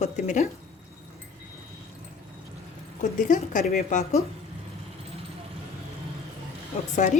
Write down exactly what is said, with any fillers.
కొత్తిమీర, కొద్దిగా కరివేపాకు, ఒకసారి